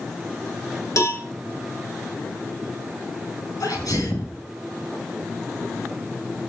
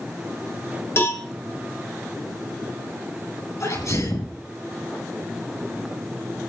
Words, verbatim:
What?